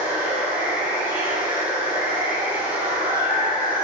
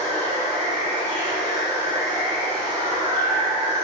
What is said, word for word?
(no speech)